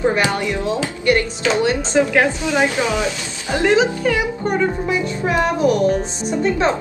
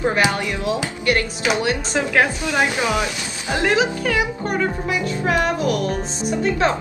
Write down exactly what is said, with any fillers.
super valuable getting stolen. So guess what I got? A little camcorder for my travels. Something about